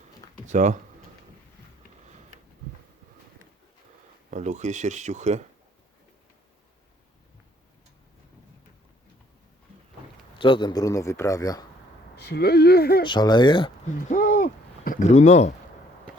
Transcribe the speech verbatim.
Co? Maluchy, sierściuchy. Co ten Bruno wyprawia? Szaleje. Szaleje? No. Bruno,